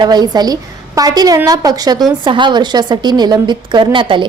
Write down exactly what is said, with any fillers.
कारवाई झाली। पाटील यांना पक्षातून सहा वर्षासाठी निलंबित करण्यात आले।